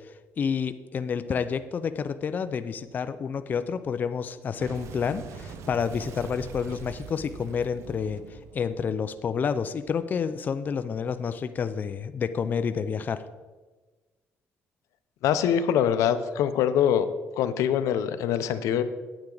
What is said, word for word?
Y en el trayecto de carretera de visitar uno que otro, podríamos hacer un plan para visitar varios pueblos mágicos y comer entre, entre los poblados. Y creo que son de las maneras más ricas de, de comer y de viajar. Nada, sí, viejo, la verdad, concuerdo contigo en el, en el sentido